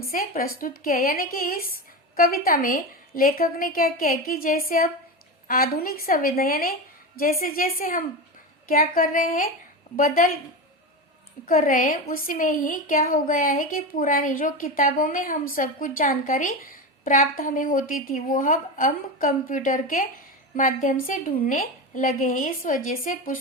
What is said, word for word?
से प्रस्तुत किया। यानी कि इस कविता में लेखक ने क्या किया कि जैसे अब आधुनिक संवेदना यानी जैसे जैसे हम क्या कर रहे हैं बदल कर रहे हैं उसी में ही क्या हो गया है कि पुरानी जो किताबों में हम सब कुछ जानकारी प्राप्त हमें होती थी वो अब हम कंप्यूटर के माध्यम से ढूंढने लगे हैं। इस वजह से